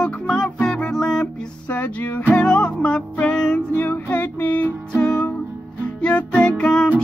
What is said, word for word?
My favorite lamp, you said you hate all of my friends and you hate me too. You think I'm